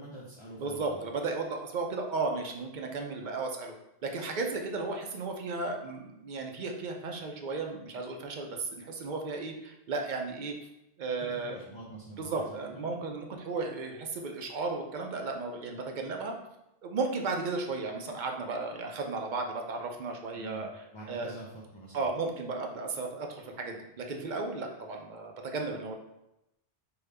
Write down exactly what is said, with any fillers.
وأنت تسأله فاهم؟ بالضبط، لو بدأ يوضّح أسبابه كده آه ماشي، ممكن أكمّل بقى وأسأله، لكن حاجات زي كده اللي هو أحس إن هو فيها م يعني فيها فيها فشل شوية، مش عايز أقول فشل، بس نحس إن هو فيها إيه، لأ يعني إيه، فكرة آآ الإحباط مثلًا أو حاجة بالضبط، زي كده. ممكن ممكن هو يحس بالإشعار والكلام ده، لأ ما يعني باتجنّبها، ممكن بعد كده شوية، يعني مثلًا قعدنا بقى يعني خدنا على بعض بقى اتعرّفنا شوية إمم، بعد آآ كذا فترة آه، مثلًا. ممكن بقى أبدأ أس أدخل في الحاجات دي، لكن في الأول لأ طبعًا باتجنّب اللي هو ده.